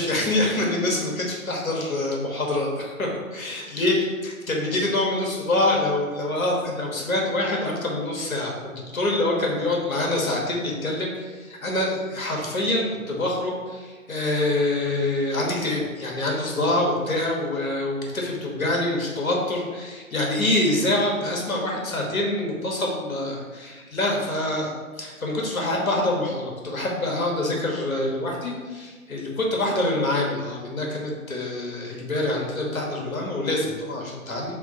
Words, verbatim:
يعني من الناس اللي ما كانتش بتحضر محاضرات. ليه؟ كان بيجي لي نوع من الصداع لو لو لو سمعت واحد اكتر من نص ساعه، الدكتور اللي هو كان بيقعد معانا ساعتين بيتكلم، انا حرفيا كنت بخرج آه عندي اكتئاب، يعني عندي صداع واكتئاب وكتفي بتوجعني ومش توتر، يعني ايه ازاي اقعد اسمع واحد ساعتين متصل؟ لا ف فما كنتش بحب احضر محاضرات، كنت بحب اقعد اذاكر لوحدي. اللي كنت بحضر المعامل لانها كانت اجباري عندنا بتحضر المعامل ولازم طبعا عشان تعلم.